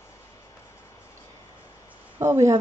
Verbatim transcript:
Oh, we have